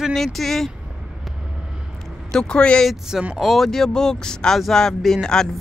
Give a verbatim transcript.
opportunity to create some audiobooks as I've been advised.